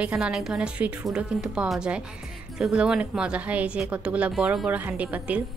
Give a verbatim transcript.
এখানে অনেক ধরনের স্ট্রিট ফুডও কিন্তু পাওয়া যায়, সেগুলোও অনেক মজা হয়। এই যে কতগুলো বড় বড় হান্ডি পাতিল,